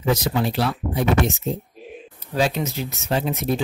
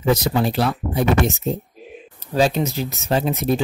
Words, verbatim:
Register பண்ணிக்கலாம் ஐபிபிஎஸ்க்கு. Vacancy details vacancy details